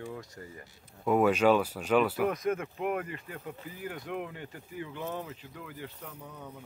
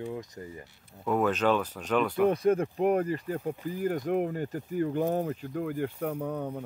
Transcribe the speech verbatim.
Ovo je žalosno, žalosno. To sve dok povodiš te papire, zovnete ti u glamoću, dođeš tamo,